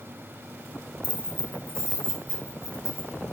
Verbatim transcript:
(no speech)